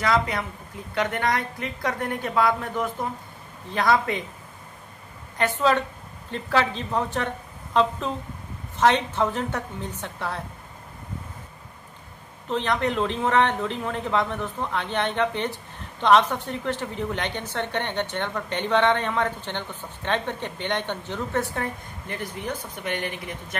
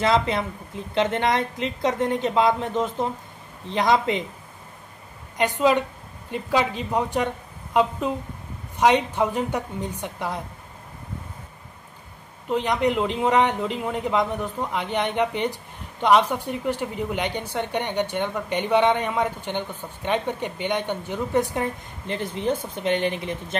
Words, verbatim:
यहाँ पे हमको क्लिक कर देना है। क्लिक कर देने के बाद में दोस्तों यहाँ पे assured Flipkart gift voucher up to five thousand तक मिल सकता है। तो यहाँ पे लोडिंग हो रहा है। लोडिंग होने के बाद में दोस्तों आगे आएगा पेज। तो आप सबसे रिक्वेस्ट है वीडियो को लाइक एंड शेयर करें। अगर चैनल पर पहली बार आ रहे हैं हमारे तो चैनल को सब्सक्राइब करके बेल आइकन जरूर प्रेस करें लेटेस्ट वीडियो सबसे पहले लेने के लिए। तो